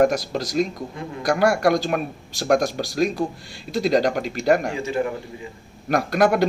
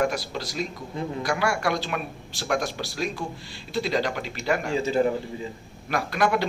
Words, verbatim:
Sebatas berselingkuh. Mm-hmm. Karena kalau cuma sebatas berselingkuh itu tidak dapat dipidana. Iya, tidak dapat dipidana. Nah, kenapa